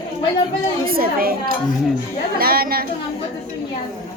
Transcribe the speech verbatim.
two seven. Mm-hmm. Wala na.